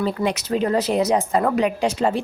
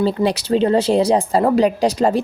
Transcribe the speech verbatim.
మీకు నెక్స్ట్ వీడియోలో షేర్ చేస్తాను. బ్లడ్ టెస్ట్లు అవి